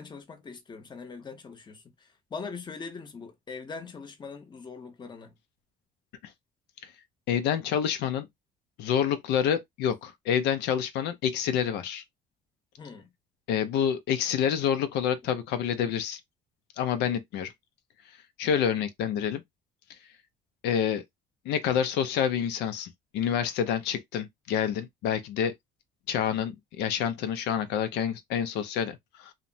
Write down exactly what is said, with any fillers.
çalışmak da istiyorum. Sen hem evden çalışıyorsun. Bana bir söyleyebilir misin bu evden çalışmanın zorluklarını? Evden çalışmanın zorlukları yok. Evden çalışmanın eksileri var. Hmm. E, bu eksileri zorluk olarak tabii kabul edebilirsin. Ama ben etmiyorum. Şöyle örneklendirelim. E, ne kadar sosyal bir insansın. Üniversiteden çıktın, geldin. Belki de çağının, yaşantının şu ana kadar en, en sosyal